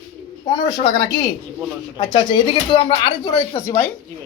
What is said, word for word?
পনেরোশো টাকা নাকি? আচ্ছা আচ্ছা, এদিকে তো আমরা আরেক জোড়া দেখতেছি ভাই।